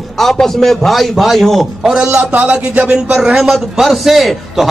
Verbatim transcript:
आपस में भाई भाई हों और अल्लाह ताला की जब इन पर रहमत बरसे तो